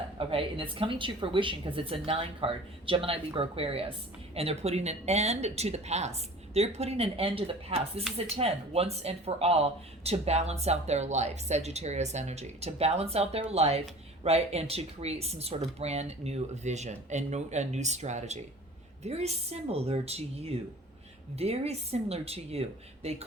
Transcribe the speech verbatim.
Okay, and it's coming to fruition because it's a nine card, Gemini, Libra, Aquarius, and they're putting an end to the past. They're putting an end to the past. This is a ten, once and for all, to balance out their life, Sagittarius energy, to balance out their life, right, and to create some sort of brand new vision and a new strategy. Very similar to you. Very similar to you. They